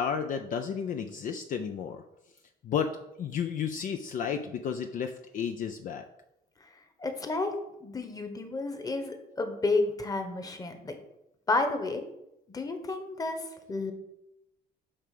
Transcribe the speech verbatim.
star that doesn't even exist anymore. But you you see it's light because it left ages back. It's like the universe is a big time machine. Like, by the way, do you think this